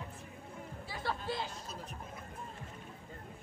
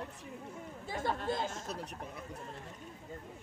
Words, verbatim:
There's a fish!